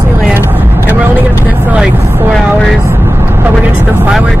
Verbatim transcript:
Disneyland, and we're only gonna be there for like four hours, but we're gonna see the fireworks